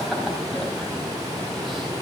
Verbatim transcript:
(no speech)